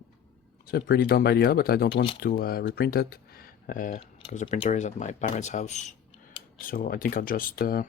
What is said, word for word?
It's a pretty dumb idea, but I don't want to uh, reprint it because uh, the printer is at my parents' house. So I think I'll just uh,